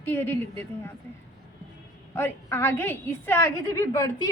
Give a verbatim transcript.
तिहरी लिख देते हैं यहाँ पे। और आगे, इससे आगे जब ये बढ़ती है